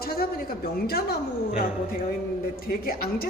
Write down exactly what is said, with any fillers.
찾아보니까 명자나무라고 네. 되어 있는데 되게 앙증